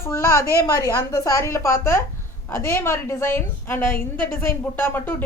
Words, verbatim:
ஃபுல்லாக அதே மாதிரி அந்த சாரியில் பார்த்த அதே மாதிரி டிசைன். அண்ட் இந்த டிசைன் புட்டா மட்டும்